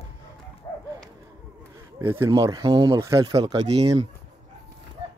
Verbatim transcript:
بيت المرحوم الخلفة القديم